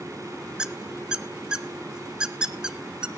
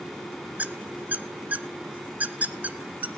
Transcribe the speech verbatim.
(no speech)